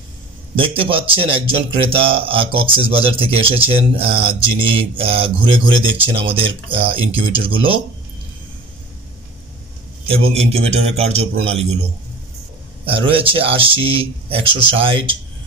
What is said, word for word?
দেখতে পাচ্ছেন একজন ক্রেতা কক্সবাজার থেকে এসেছেন, যিনি ঘুরে ঘুরে দেখছেন আমাদের ইনকিউবেটরগুলো এবং ইনকিউবেটরের কার্যপ্রণালীগুলো। রয়েছে আশি, একশো ষাট,